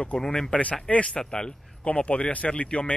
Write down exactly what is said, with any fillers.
con una empresa estatal como podría ser Lithium